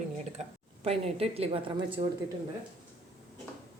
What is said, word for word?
എടുക്കാം. അപ്പം അതിനായിട്ട് ഇഡ്ഡലി പാത്രം വെച്ച് കൊടുത്തിട്ടുണ്ട്.